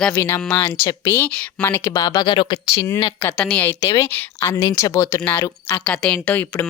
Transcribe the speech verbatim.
వినమ్మా అని చెప్పి మనకి బాబాగారు ఒక చిన్న కథని అయితే అందించబోతున్నారు. ఆ కథ ఏంటో ఇప్పుడు